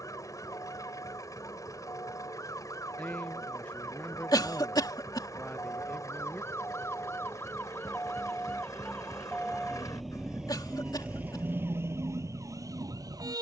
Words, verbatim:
Name what you remember most about the Igloo.